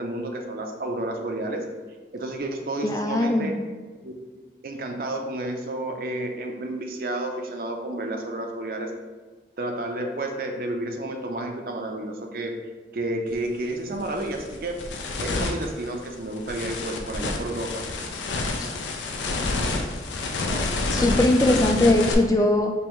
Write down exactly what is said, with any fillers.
del mundo, que son las auroras boreales. Entonces yo estoy claro. sumamente encantado con eso, eh, enviciado, visionado con ver las auroras boreales, tratar después de, de vivir ese momento mágico tan maravilloso que, que, que, que es esa maravilla. Así que esos son destinos que sí me gustaría ir por allá por Europa. Súper interesante, de hecho yo